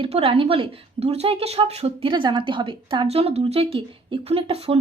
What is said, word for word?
এরপর রানী বলে দুর্জয়কে সব সত্যিটা জানাতে হবে, তার জন্য দুর্জয়কে এক্ষুনি একটা ফোন